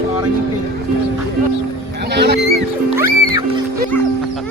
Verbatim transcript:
ഉറങ്ങിപ്പോയി